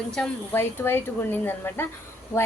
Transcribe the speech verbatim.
కొంచెం వైట్ వైట్గా ఉండింది అనమాట.